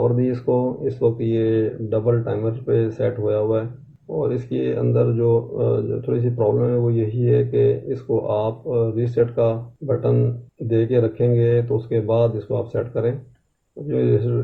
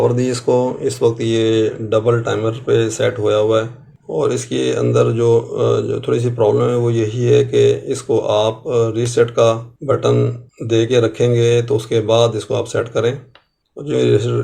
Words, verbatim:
और दी इसको इस वक्त ये डबल टाइमर पे सेट हुआ हुआ है और इसके अंदर जो जो थोड़ी सी प्रॉब्लम है वो यही है कि इसको आप रीसेट का बटन दे के रखेंगे तो उसके बाद इसको आप सेट करें। जो